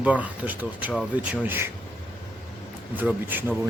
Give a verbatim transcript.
Chyba też to trzeba wyciąć, zrobić nową